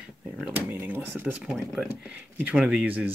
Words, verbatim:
They're really meaningless at this point, but each one of these is